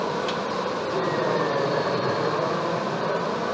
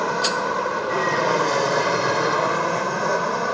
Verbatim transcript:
(no speech)